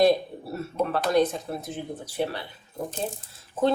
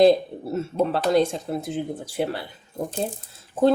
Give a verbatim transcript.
Et, bon, bah, on a certainement toujours de votre faire mal. Ok?